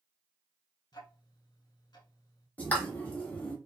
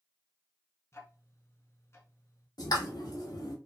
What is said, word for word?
(no speech)